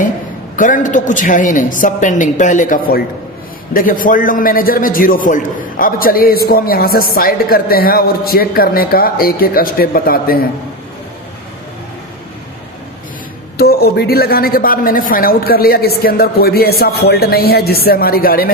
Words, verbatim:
Current तो कुछ है ही नहीं, सब पेंडिंग, पहले का फॉल्ट। देखिए फॉल्ट लॉग मैनेजर में जीरो फॉल्ट। अब चलिए इसको हम यहां से साइड करते हैं और चेक करने का एक एक स्टेप बताते हैं। तो ओबीडी लगाने के बाद मैंने फाइंड आउट कर लिया कि इसके अंदर कोई भी ऐसा फॉल्ट नहीं है जिससे हमारी गाड़ी में